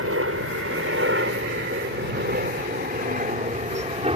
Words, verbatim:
(no speech)